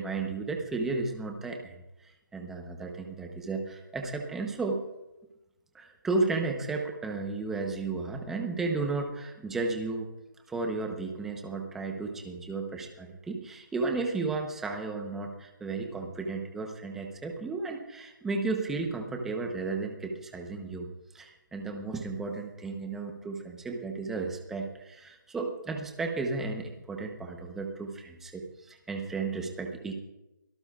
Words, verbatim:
remind you that failure is not the end. And the another thing that is a acceptance. So true friend accept uh, you as you are, and they do not judge you for your weakness or try to change your personality. Even if you are shy or not very confident, your friend accept you and make you feel comfortable rather than criticizing you. And the most important thing in a true friendship, that is a respect. So a respect is an important part of the true friendship, and friend respect each